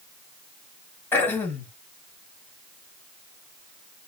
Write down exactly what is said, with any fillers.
(no speech)